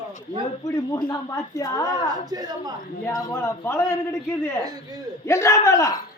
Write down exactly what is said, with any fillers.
எப்படி மூணாம் பாத்தியா பழம் எனக்கு கிடைக்குது என்ன மேல